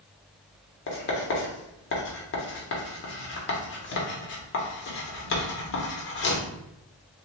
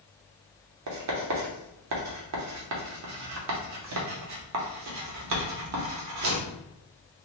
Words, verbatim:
(no speech)